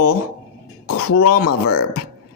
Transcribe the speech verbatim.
chroma verb.